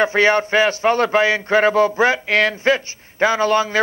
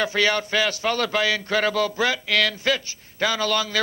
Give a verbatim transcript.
Free out fast, followed by Incredible Brett and Fitch down along there.